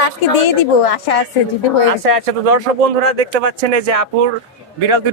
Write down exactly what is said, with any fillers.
আজকে দিয়ে দিব, আশা আছে যদি হয়। আশা আছে। তো দর্শক বন্ধুরা দেখতে পাচ্ছেন এই যে আপুর বিড়াল